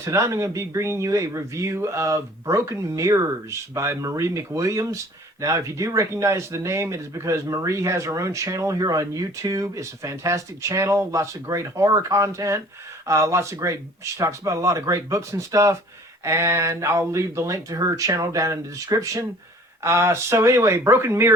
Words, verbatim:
Tonight I'm going to be bringing you a review of Broken Mirrors by Marie McWilliams. Now, if you do recognize the name, it is because Marie has her own channel here on YouTube. It's a fantastic channel, lots of great horror content, uh, lots of great, she talks about a lot of great books and stuff, and I'll leave the link to her channel down in the description. Uh, so anyway, Broken Mirrors.